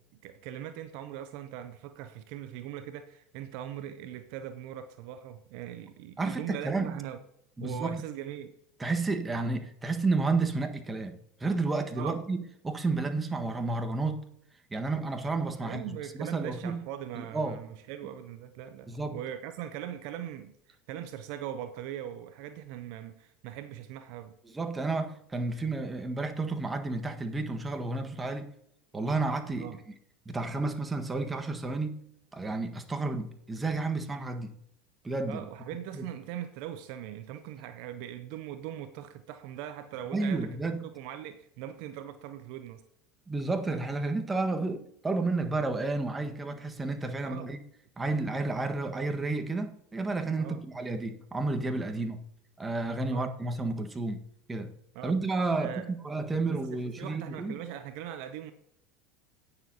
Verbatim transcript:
ك- كلمات انت عمري اصلا، انت بتفكر في الكلمه في الجمله كده. انت عمري اللي ابتدى بنورك صباحه، يعني ال- عارف انت الجمله لها الكلام معنى بالظبط. واحساس جميل. تحس يعني تحس ان مهندس منقي كلام غير دلوقتي. اه. دلوقتي اقسم بالله بنسمع ورا- مهرجانات. يعني انا انا بصراحه ما بسمعهاش، اه بس مثلا الكلام لو دش على في الفاضي، ما, ما اه مش حلو ابدا ده، لا لا. بالظبط. واصلا كلام كلام كلام سرسجه وبلطجيه والحاجات دي احنا ما ما احبش اسمعها. بالظبط يعني انا كان في م- امبارح توك توك معدي من تحت البيت ومشغل اغنيه بصوت عالي. والله انا قعدت اه. يعني بتاع خمس مثلا ثواني كده عشر ثواني، يعني استغرب ازاي يا جدعان بيسمعوا الحاجات دي اه، بجد. وحاجات دي اصلا بتعمل تلوث سمعي. انت ممكن تح- الدم والدم والطخ بتاعهم ده، حتى لو انت قاعد ايوه راكب توك توك بجد. ومعلي، ده ممكن يضرب لك طبلة في الودن اصلا. بالظبط الحاجه لكن انت بقى طالبه منك بقى روقان وعيل كده بقى، تحس ان انت فعلا بقى اه. ايه، عيل عيل عيل عيل رايق كده. هي بقى الاغاني اللي انت بتقول اه. عليها دي عمرو دياب القديمه، آه، اغاني ورده اه. مثلا ام كلثوم كده. طب انت اه. بقى بتسمع آه، بقى تامر بس في في واحده، وشيرين احنا ما وكده؟ اتكلمناش، احنا اتكلمنا على القديم.